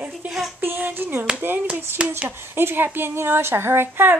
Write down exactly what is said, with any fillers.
If you're happy and you know the end of it's chill, if you're happy and you know, I shall hurry, hurry.